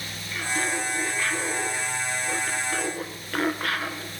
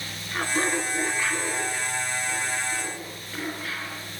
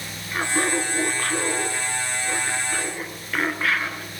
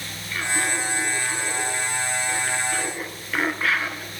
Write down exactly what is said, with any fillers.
(no speech)